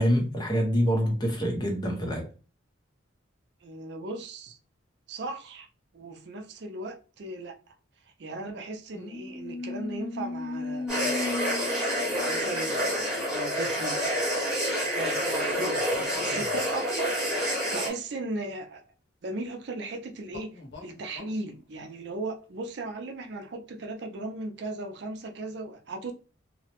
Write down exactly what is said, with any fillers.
فاهم؟ الحاجات دي برضو بتفرق جدا في الاكل. آه، بص، صح وفي نفس الوقت لا. يعني انا بحس ان ايه، ان الكلام ده ينفع مع مع مثلا آه، بيتزا، آه، كده. بس الستات اكتر. بحس ان بميل اكتر لحته الايه، التحليل. يعني اللي هو بص يا معلم، احنا هنحط ثلاثة جرام من كذا و5 كذا، هتظبط